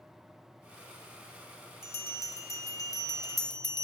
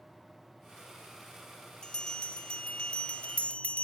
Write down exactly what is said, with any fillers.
(no speech)